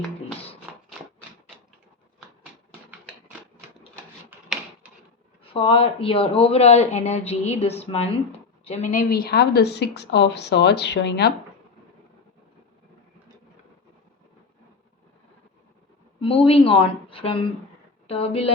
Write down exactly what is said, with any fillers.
please. For your overall energy this month, Gemini, we have the Six of Swords showing up. Moving on from turbulent